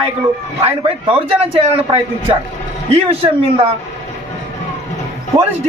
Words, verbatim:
నాయకులు ఆయనపై దౌర్జన్యం చేయాలని ప్రయత్నించారు. ఈ విషయం మీద పోలీస్